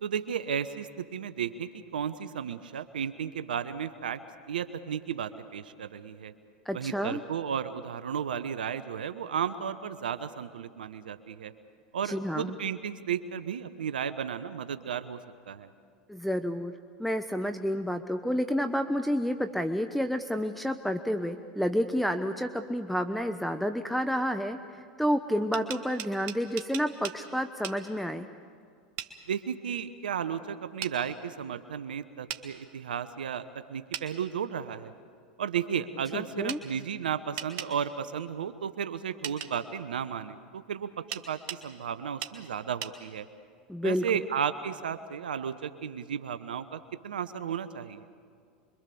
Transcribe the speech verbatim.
तो देखिए, ऐसी स्थिति में देखें कि कौन सी समीक्षा पेंटिंग के बारे में फैक्ट्स या तकनीकी बातें पेश कर रही है। वहीं अच्छा, तर्कों और उदाहरणों वाली राय जो है वो आमतौर पर ज़्यादा संतुलित मानी जाती है। और जी हाँ, खुद पेंटिंग्स देखकर भी अपनी राय बनाना मददगार हो सकता है। ज़रूर। मैं समझ गई इन बातों को, लेकिन अब आप मुझे ये बताइए कि अगर समीक्षा पढ़ते हुए लगे कि आलोचक अपनी भावनाएं ज़्यादा दिखा रहा है, तो किन बातों पर ध्यान दें जिससे ना पक्षपात समझ में आए? देखें कि क्या आलोचक अपनी राय के समर्थन में तथ्य, इतिहास या तकनीकी पहलू जोड़ रहा है। और देखिए, अगर ठीक है। सिर्फ निजी नापसंद और पसंद हो तो फिर उसे ठोस बातें ना माने, तो फिर वो पक्षपात की संभावना उसमें ज़्यादा होती है। वैसे बिल्कुल। आपके हिसाब से आलोचक की निजी भावनाओं का कितना असर होना चाहिए?